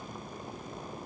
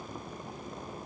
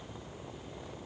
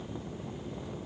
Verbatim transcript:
(no speech)